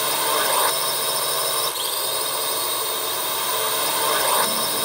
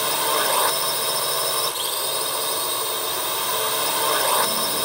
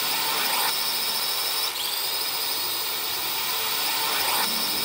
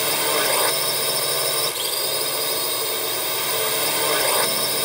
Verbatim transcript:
(no speech)